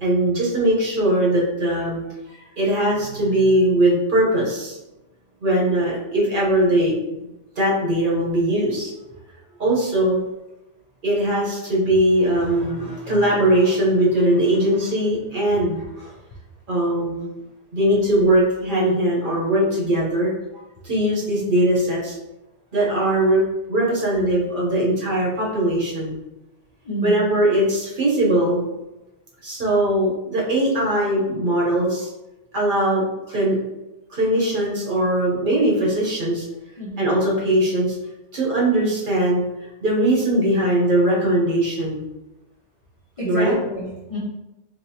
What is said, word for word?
and just to make sure that um, it has to be with purpose when uh, if ever the that data will be used. Also, it has to be um, collaboration between an agency and um, they need to work hand in hand or work together to use these data sets that are re- representative of the entire population Mhm. whenever it's feasible. So the A I models allow clin- clinicians or maybe physicians and Mhm. also patients to understand the reason behind the recommendation, right? Exactly.